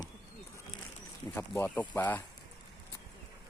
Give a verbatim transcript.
นี่ครับบ่อตกปลา